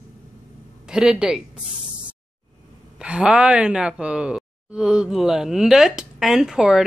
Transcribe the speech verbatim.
pitted dates, pineapple, blend it and pour it